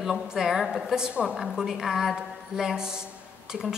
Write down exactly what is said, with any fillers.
lump there, but this one I'm going to add less to control.